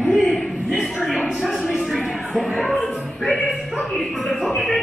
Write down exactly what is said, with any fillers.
Mystery on Sesame Street, the world's biggest cookies for the cookie